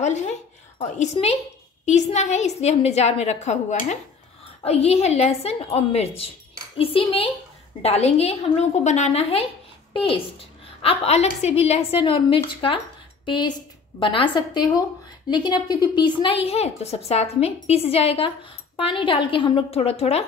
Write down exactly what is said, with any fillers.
चावल है और इसमें पीसना है इसलिए हमने जार में रखा हुआ है। और ये है लहसुन और मिर्च, इसी में डालेंगे। हम लोगों को बनाना है पेस्ट। आप अलग से भी लहसुन और मिर्च का पेस्ट बना सकते हो, लेकिन अब क्योंकि पीसना ही है तो सब साथ में पीस जाएगा। पानी डाल के हम लोग थोड़ा थोड़ा